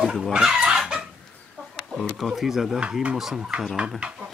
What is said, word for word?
दोबारा, और काफ़ी ज़्यादा ही मौसम ख़राब है।